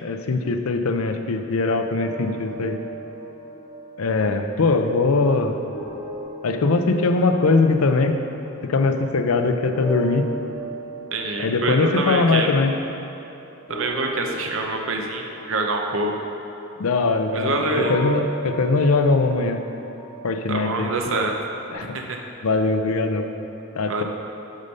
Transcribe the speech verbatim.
É, senti isso aí também, acho que geral também sentiu isso aí. É, pô, vou. Acho que eu vou sentir alguma coisa aqui também. Ficar mais sossegado aqui até dormir. Aí Entendi. Por depois isso eu você também fala mais aqui. também. Também vou aqui assistir alguma coisinha, jogar um pouco. Da hora, Mas então. Qualquer valeu, coisa, nós- qualquer coisa nós joga um amanhã. tá Fortnite bom, dá aí. certo. Valeu, obrigadão. Até. Valeu.